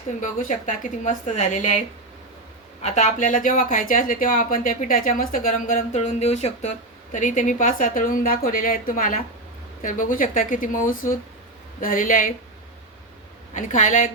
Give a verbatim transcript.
तुम्ही बघू शकता किती मस्त झालेले आहेत. आता आपल्याला जेव्हा खायचे असले तेव्हा आपण त्या पिठाच्या मस्त गरम गरम तळून देऊ शकतो. तर इथे मी पाच सहा तळून दाखवलेले आहेत तुम्हाला. तर बघू शकता किती मऊसूत झालेले आहेत आणि खायला